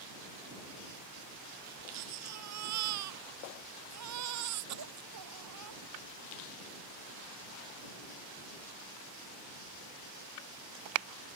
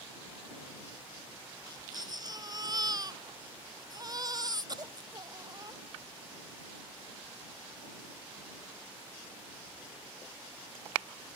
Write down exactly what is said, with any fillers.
(no speech)